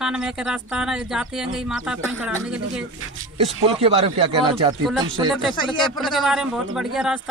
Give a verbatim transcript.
में के रास्ता जाते हैं माता पर चढ़ाने के लिए। इस पुल के बारे में क्या कहना चाहती है? पुल के बारे में बहुत बढ़िया रास्ता